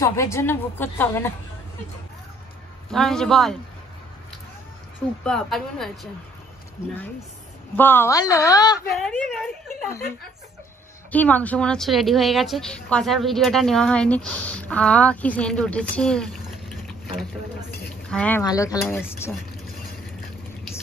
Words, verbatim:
টপের জন্য বুক করতে হবে না। হয়েছে বল। সুপার দারুণ হয়েছে। নাইস ভালো ভেরি ভেরি নাইস। কি মাংস মনে হচ্ছে রেডি হয়ে গেছে, কষার ভিডিওটা নেওয়া হয়নি। আ কি সেন্ট উঠেছে। হ্যাঁ ভালো কালার এসছে।